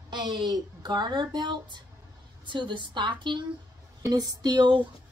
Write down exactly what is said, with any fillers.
a garter belt to the stocking, and it's still